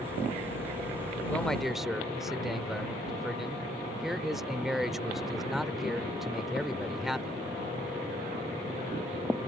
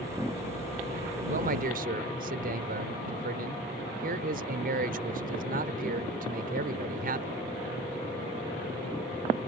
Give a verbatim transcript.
Well, my dear sir, said Danglars to Ferdinand, here is a marriage which does not appear to make everybody happy.